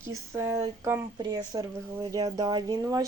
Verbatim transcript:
компресор виглядає. Він